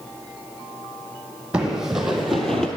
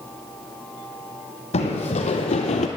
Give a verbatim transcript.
(no speech)